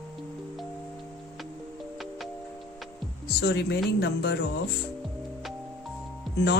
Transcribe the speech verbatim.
So remaining number of non